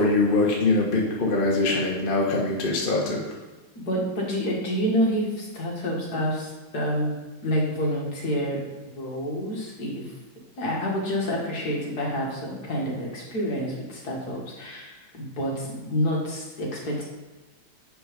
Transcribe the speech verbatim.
You're working in a big organization and now coming to a startup. But do you, do you know if startups have um like volunteer roles? If I, I would just appreciate if I have some kind of experience with startups, but not expect